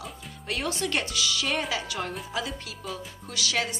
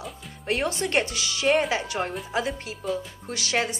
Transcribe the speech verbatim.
but you also get to share that joy with other people who share the